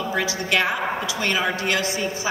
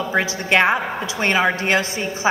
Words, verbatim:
Bridge the gap between our D O C class